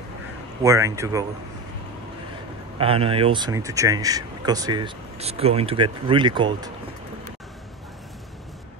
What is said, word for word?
where I need to go. And I also need to change because it's going to get really cold.